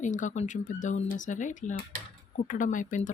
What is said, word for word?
ఇంకా కొంచెం పెద్దగా ఉన్నా సరే ఇట్లా కుట్టడం అయిపోయిన